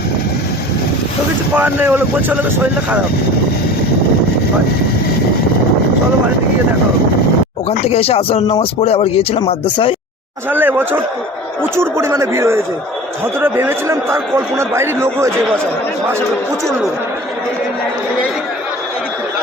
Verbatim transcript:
তো কিছু করার নেই, ওগুলো বলছে ওগুলো শরীরটা খারাপ। চলো বাড়িতে গিয়ে দেখো। ওখান থেকে এসে আসর নামাজ পড়ে আবার গিয়েছিলাম মাদ্রাসায়। আসলে এবছর প্রচুর পরিমাণে ভিড় হয়েছে, যতটা ভেবেছিলাম তার কল্পনার বাইরে লোক হয়েছে এবছর, প্রচুর লোক।